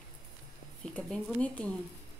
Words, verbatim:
Fica bem bonitinho.